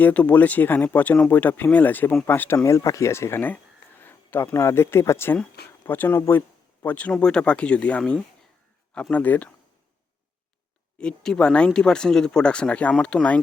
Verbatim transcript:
যেহেতু বলেছি এখানে পঁচানব্বইটা ফিমেল আছে এবং পাঁচটা মেল পাখি আছে এখানে, তো আপনারা দেখতেই পাচ্ছেন পঁচানব্বই পঁচানব্বইটা পাখি যদি আমি আপনাদের এইট্টি বা নাইনটি পার্সেন্ট যদি প্রোডাকশান রাখি, আমার তো নাইনটি